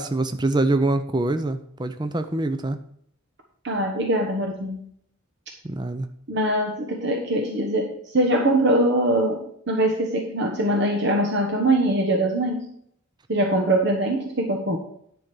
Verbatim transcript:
Se você precisar de alguma coisa, pode contar comigo, tá? Ah, obrigada, amorzinho. Nada. Mas o que eu te- que eu ia te dizer? Você já comprou. Não vai esquecer que no final de semana a gente vai almoçar na tua mãe, e é dia das mães. Você já comprou o presente? Tu ficou com?